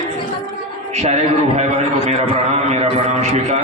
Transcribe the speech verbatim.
सारे गुरु भाई बहन को मेरा प्रणाम मेरा प्रणाम स्वीकार।